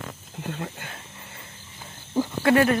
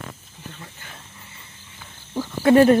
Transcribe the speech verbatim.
Tiga, Pak. Uh, gede deh.